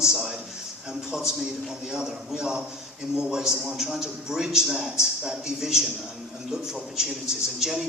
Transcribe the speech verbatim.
side and Podsmead on the other. And we are, in more ways than one, trying to bridge that, that division and, and look for opportunities. And Jenny